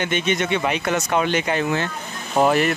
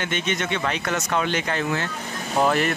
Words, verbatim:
देखिए जो कि बाइक कलर्स का और लेके आए हुए हैं। और ये